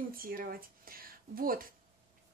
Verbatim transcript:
комментировать. Вот.